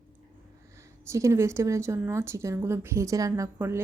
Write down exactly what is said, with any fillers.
chicken ভেজিটেবলের জন্য চিকেনগুলো ভেজে রান্না করলে